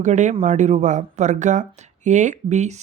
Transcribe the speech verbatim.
ಬಿಡುಗಡೆ ಮಾಡಿರುವ ವರ್ಗ ಎ ಬಿ